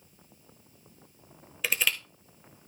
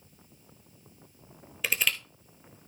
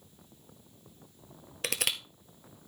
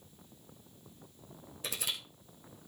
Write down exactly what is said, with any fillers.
(no speech)